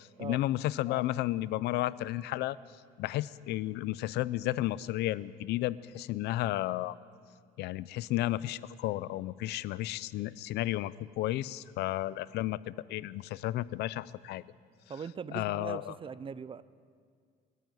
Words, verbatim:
انما اه. مسلسل بقى مثلا يبقى مره واحده ثلاثين حلقه، بحس المسلسلات بالذات المصريه الجديده بتحس انها يعني بتحس انها ما فيش افكار، او ما فيش ما فيش سيناريو مكتوب كويس، فالافلام ما بتبقى المسلسلات ما بتبقاش احسن حاجه. طب انت بالنسبه بقى آه، للمسلسل الاجنبي بقى؟